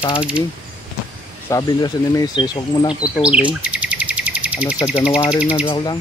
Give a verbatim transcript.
saging. Sabi nila sa ni Mises, huwag mo nang putulin. Ano, sa January na daw lang.